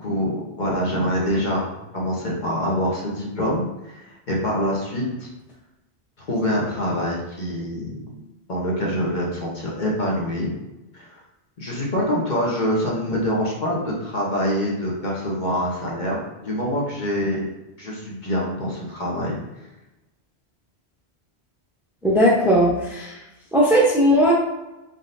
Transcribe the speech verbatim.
coup, voilà, j'aimerais déjà commencer par avoir ce diplôme et par la suite trouver un travail qui, dans lequel je vais me sentir épanoui. Je suis pas comme toi, je, ça ne me dérange pas de travailler, de percevoir un salaire, du moment que j'ai, je suis bien dans ce travail. D'accord. En fait, moi,